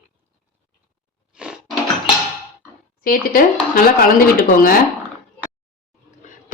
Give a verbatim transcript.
சேர்த்துட்டு நல்லா கலந்து விட்டுக்கோங்க.